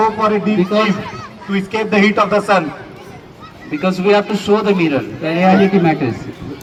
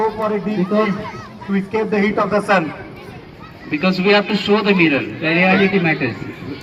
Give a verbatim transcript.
Go for a deep sleep to escape the heat of the sun. Because we have to show the mirror. The reality matters.